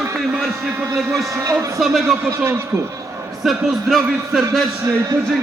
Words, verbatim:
Marsz Niepodległości od samego początku. Chcę pozdrowić serdecznie i podziękować.